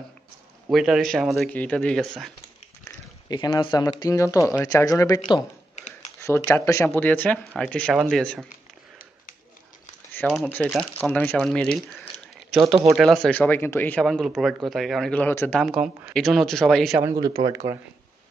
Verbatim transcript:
Waiter এসে আমাদেরকে এটা দিয়ে গেছে। এখানে আছে আমরা তিনজন তো চারজনের বেড তো, সো চারটা শ্যাম্পু দিয়েছে আর একটি সাবান দিয়েছে। সাবান হচ্ছে এটা কম দামি সাবান মেরিল। যত হোটেল আছে সবাই কিন্তু এই সাবানগুলো প্রোভাইড করে থাকে, কারণ এগুলো হচ্ছে দাম কম, এই জন্য হচ্ছে সবাই এই সাবানগুলো প্রোভাইড করে।